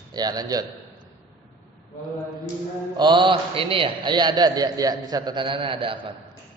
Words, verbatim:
Ya, lanjut. Oh, ini ya. Ayo ada dia dia di catatan Anda ada apa?